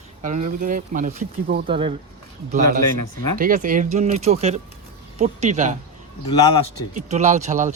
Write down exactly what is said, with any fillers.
কারণ এর ভিতরে মানে ফিক্কি কবুতরের ব্লাড লাইন আছে না, ঠিক আছে। এর জন্য চোখের পট্টিটা লাল আসছে, একটু লাল ছালাল